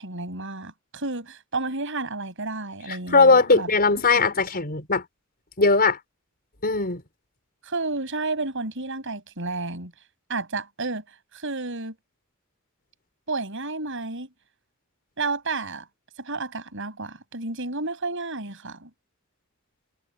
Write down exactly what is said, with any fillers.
แข็งแรงมาก คือต้องไม่ให้ทานอะไรก็ได้ อะไรอย่าโปงเงรีไบโอย ติกในแบบ ลำไส้อาจจะแข็งแบบเยอะอะ อืม คือใช่ เป็นคนที่ร่างกายแข็งแรง อาจจะ เออ คือ ป่วยง่ายไหม แล้วแต่สภาพอากาศมากกว่า แต่จริง ๆ ก็ไม่ค่อยง่ายอะค่ะ